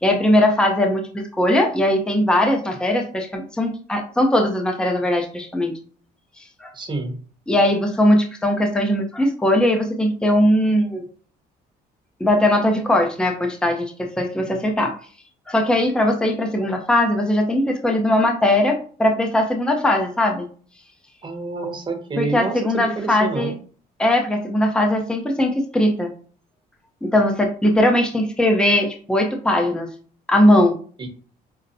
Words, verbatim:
E aí a primeira fase é múltipla escolha, e aí tem várias matérias, praticamente, são, são todas as matérias, na verdade, praticamente. Sim. E aí são, são questões de múltipla escolha, e aí você tem que ter um... bater a nota de corte, né? A quantidade de questões que você acertar. Só que aí, para você ir para a segunda fase, você já tem que ter escolhido uma matéria para prestar a segunda fase, sabe? Nossa, que... Porque a Nossa, segunda fase... É, porque a segunda fase é cem por cento escrita. Então, você literalmente tem que escrever, tipo, oito páginas, à mão. E